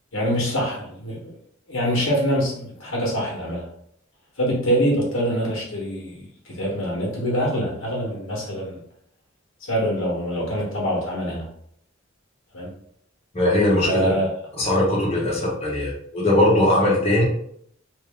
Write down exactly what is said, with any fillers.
يعني مش صح. يعني مش شايف انها مس- حاجه صح نعملها. فبالتالي بضطر ان انا اشتري كتاب من على النت، وبيبقى اغلى اغلى من مثلا سعره لو لو كان الطبعه واتعمل هنا. تمام. ما هي المشكلة، ف أسعار الكتب للأسف غالية، وده برضو عمل تاني